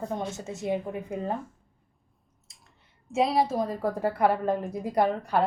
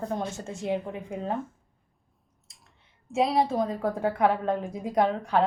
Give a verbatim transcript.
তোমাদের সাথে শেয়ার করে ফেললাম। জানি না তোমাদের কতটা খারাপ লাগলো। যদি কারোর খারাপ